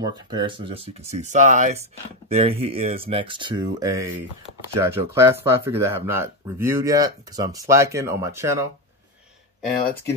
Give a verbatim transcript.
more comparisons just so you can see size. There he is next to a G I. Joe Classified figure that I have not reviewed yet because I'm slacking on my channel. And let's get